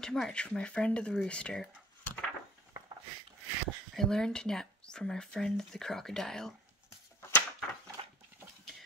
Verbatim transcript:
to march from my friend the rooster. I learned to nap from my friend the crocodile.